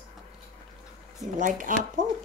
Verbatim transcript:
You like apple?